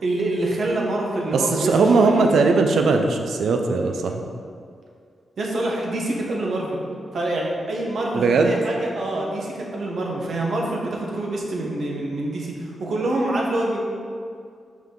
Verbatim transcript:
اللي اللي خلى مارفل بس هم هم تقريبا شبه الشخصيات يا صح. يس صالح دي سي كانت قبل مارفل، فيعني اي مارفل بجد؟ اي حاجه اه دي سي كانت قبل مارفل، فهي مارفل بتاخد كوبي بيست من من من دي سي وكلهم عدلوا